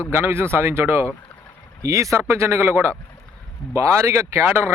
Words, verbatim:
ఘన విజయం సాధించాడో ఈ సర్పంచ్ ఎన్నికల్లో కూడా భారీగా కేడర్